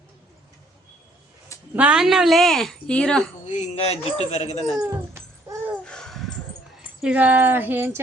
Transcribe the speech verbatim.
బాగున్నావులే hero. ఇంకా జుట్టు పెరగదా? ఇక ఏం